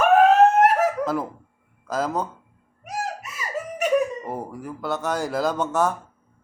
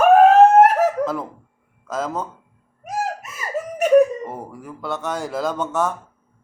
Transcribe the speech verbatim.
Ano? Kaya mo? Hindi. Oh, hindi mo pala kaya. Lalaban ka?